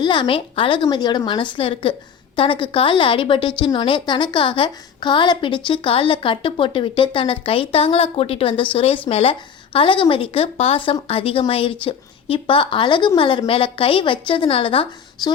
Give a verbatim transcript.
எல்லாமே அழகுமதியோட மனசில் இருக்குது. தனக்கு காலில் அடிபட்டுச்சுன்னொடனே தனக்காக காலை பிடிச்சு காலில் கட்டு போட்டு விட்டு தன்னை கைத்தாங்களாக கூட்டிகிட்டு வந்த சுரேஷ் மேலே அழகுமதிக்கு பாசம் அதிகமாயிருச்சு. இப்போ அழகு மலர் மேலே கை வச்சதுனால தான்